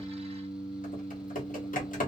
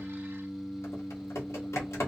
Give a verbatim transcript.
(no speech)